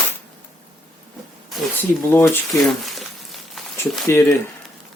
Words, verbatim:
Оці блочки чотири